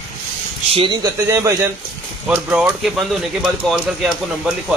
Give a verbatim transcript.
sharing करते जाएं भाईजान, और ब्रॉड के बंद होने के बाद कॉल करके आपको नंबर लिखवा